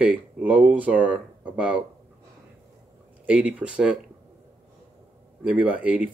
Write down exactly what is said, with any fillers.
Okay, lows are about eighty percent, maybe about eighty